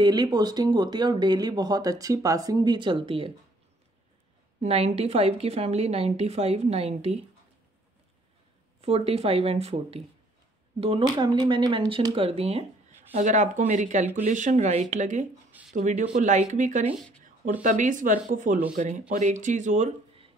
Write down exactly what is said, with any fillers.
Daily posting होती है और डेली बहुत अच्छी पासिंग भी चलती है। नाइन्टी फाइव की family, ninety five, ninety, forty five and forty, दोनों फैमिली मैंने मेंशन कर दी हैं। अगर आपको मेरी कैलकुलेशन राइट लगे तो वीडियो को लाइक भी करें और तभी इस वर्क को फॉलो करें। और एक चीज़ और